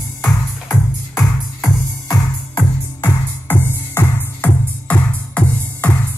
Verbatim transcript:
(no speech)